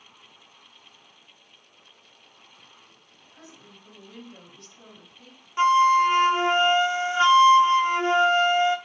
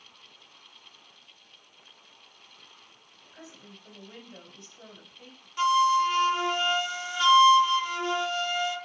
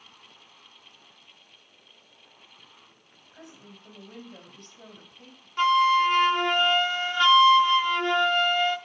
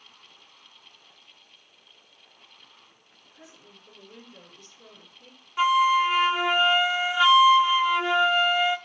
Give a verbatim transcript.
Presently from a window is thrown a pink